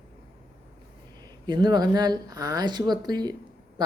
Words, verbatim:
എന്ന് പറഞ്ഞാൽ ആശുപത്രി